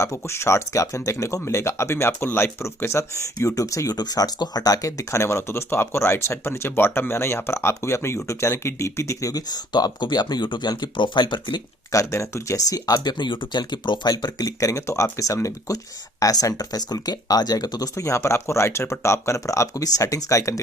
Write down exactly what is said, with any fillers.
आपको कुछ शॉर्ट्स के ऑप्शन देखने को मिलेगा। अभी मैं आपको लाइव प्रूफ के साथ यूट्यूब से यूट्यूब शॉर्ट्स को हटा के दिखाने वाला हूं। तो दोस्तों आपको राइट साइड पर नीचे बॉटम में आना, यहाँ पर आपको भी अपने यूट्यूब चैनल की डीपी दिख रही होगी, तो आपको भी अपने यूट्यूब चैनल की प्रोफाइल पर क्लिक कर देना। तो जैसे ही आप भी अपने यूट्यूब चैनल की प्रोफाइल पर क्लिक करेंगे तो आपके सामने भी कुछ ऐसा इंटरफेस खुल के आ जाएगा। तो दोस्तों यहाँ पर आपको राइट साइड पर टॉप करने पर आपको भी सेटिंग्स का आइकन